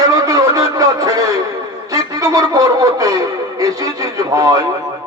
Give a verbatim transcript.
অযোধ্যা ছেড়ে চিত্তগড় পর্বতে এসেছিস ভাই।